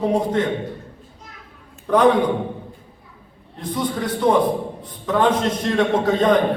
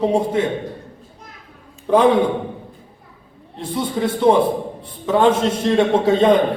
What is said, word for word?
допомогти. Правильно? Ісус Христос, справжнє щире покаяння.